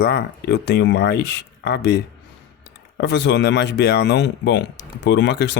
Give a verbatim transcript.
A, eu tenho mais A B. Professor, não é mais B A não? Bom, por uma questão